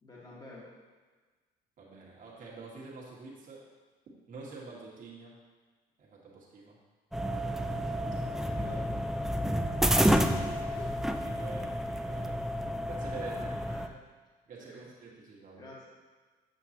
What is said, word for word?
Bernabeu. Va bene. Ok, abbiamo finito il nostro quiz. Non si è rubato il tigno. Hai fatto un po' schifo. Grazie, grazie per averci. Grazie.